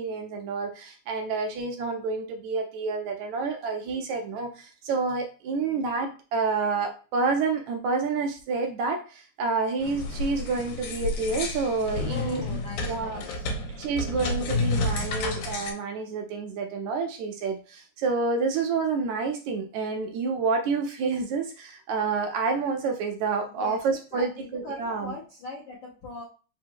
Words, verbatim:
experience and all, and uh, she is not going to be a T L that and all. Uh, he said no. So in that uh, person a person has said that uh, he is she is going to be a T L. So in Oh, nice, yeah, nice. she's going to be manage uh, manage the things that and all, she said. So this is, was a nice thing. And you, what you face is, uh, I'm also faced the Yes, office exactly. political, Look, I don't know yeah. why it's right at a pro